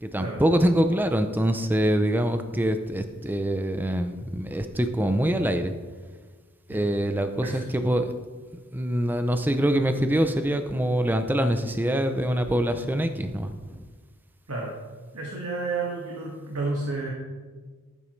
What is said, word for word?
que tampoco tengo claro, entonces digamos que este, estoy como muy al aire. Eh, la cosa es que no, no sé, creo que mi objetivo sería como levantar las necesidades de una población X, ¿no? Claro, eso ya es algo que lo reduce